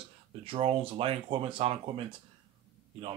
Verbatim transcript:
the drones, the lighting equipment, sound equipment, you know,